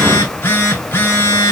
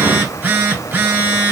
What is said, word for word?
(no speech)